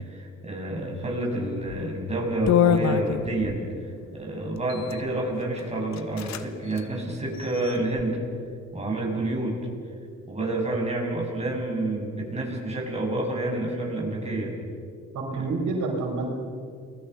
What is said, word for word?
آآ خلّت ال الدولة door الرقمية unlocking. ديًّا آآ بعد كده راحت بقى مشيت على ال على السك يعني في نفس السكة الهند، وعملت بوليود، وبدأوا فعلًا يعملوا أفلام بتنافس بشكل أو بآخر يعني الأفلام الأمريكية. طب جميل جدًا، طب ما